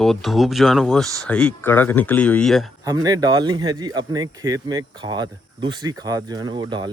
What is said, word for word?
तो धूप जो है ना वो सही कड़क निकली हुई है। हमने डालनी है जी अपने खेत में खाद, दूसरी खाद जो है ना वो डाल